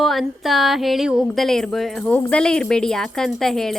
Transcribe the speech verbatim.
ಅಂತ ಹೇಳಿ ಹೋಗ್ದಲೇ ಇರ್ಬೇ ಹೋಗ್ದಲೇ ಇರಬೇಡಿ ಯಾಕಂತ ಹೇಳಿ